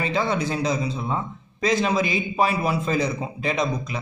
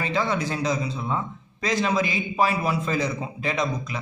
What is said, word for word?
டைனமிக்காக டிசைன்டாக இருக்குன்னு சொல்லலாம். Page number eight point one ஃபைவ்ல இருக்கும் டேட்டா புக்கில்.